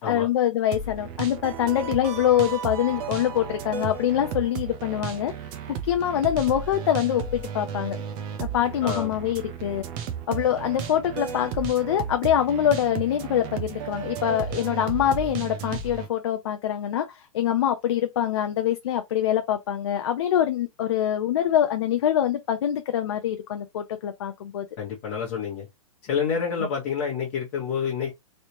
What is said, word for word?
அ ஆமா. ரொம்ப இது வயசானவங்க. அந்த ப தண்டட்டிலாம் இவ்ளோ இது பதினைந்து பவுன்ல போட்டிருக்காங்க அப்டின்லாம் சொல்லி இது பண்ணுவாங்க. முக்கியமா வந்து அந்த முகத்த வந்து ஒப்பிட்டு பார்ப்பாங்க. அ பாட்டி ஆ. முகமாவே இருக்கு. அவ்ளோ அந்த ஃபோட்டோக்கள பார்க்கும்போது அப்டியே அவங்களோட நினைவுகள பகிர்ந்துக்குவாங்க. இப்ப என்னோட அம்மாவே என்னோட பாட்டியோட ஃபோட்டோவ பார்க்குறாங்கன்னா, எங்க அம்மா அப்படி இருப்பாங்க. அந்த வயசுலயும் அப்படி வேல பார்ப்பாங்க. அப்டின்னு ஒரு ஒரு உணர்வ அந்த நிகழ்வ வந்து பகிர்ந்துக்கிற மாரி இருக்கும் அந்த ஃபோட்டோக்கள பார்க்கும்போது. கண்டிப்பா. நல்லா சொன்னீங்க. சில நேரங்கள்ல பார்த்தீங்கன்னா, இன்னைக்கு இருக்கும்போது இன்னைக்